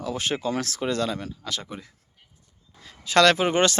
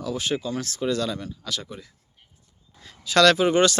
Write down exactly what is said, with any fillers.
অবশ্যই কমেন্টস করে জানাবেন আশা করি। সালাইপুর গোরস্থান